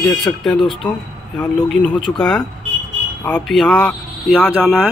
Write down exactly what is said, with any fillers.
देख सकते हैं दोस्तों, यहाँ लॉगिन हो चुका है। आप यहाँ यहाँ जाना है।